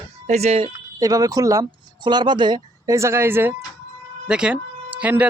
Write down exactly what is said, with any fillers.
এই যে এইভাবে খুললাম, খোলার বাদে এই জায়গায় এই যে দেখেন হ্যান্ডেল